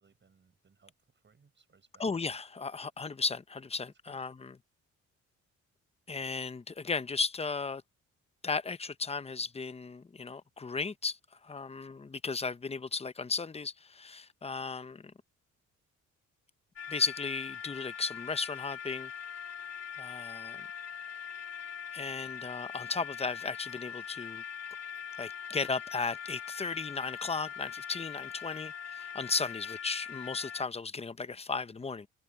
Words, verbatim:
really been been helpful for you as far as Oh balance? yeah, a hu- hundred percent, hundred percent. Um, and again, just uh, that extra time has been, you know, great. Um, because I've been able to, like, on Sundays, um, basically do like some restaurant hopping. Um, and uh, on top of that, I've actually been able to, like, get up at eight thirty, nine o'clock, nine fifteen, nine twenty on Sundays, which most of the times I was getting up like at five in the morning.